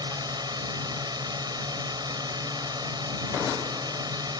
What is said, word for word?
(no speech)